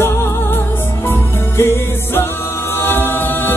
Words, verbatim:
Quizás